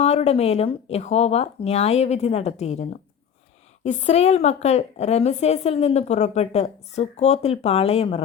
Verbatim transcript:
രുടെ മേലും യഹോവ ന്യായവിധി നടത്തിയിരുന്നു. ഇസ്രയേൽ മക്കൾ രമസേസിൽ നിന്ന് പുറപ്പെട്ട് സുക്കോത്തിൽ പാളയമിറങ്ങി.